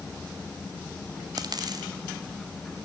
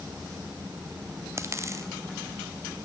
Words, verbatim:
(no speech)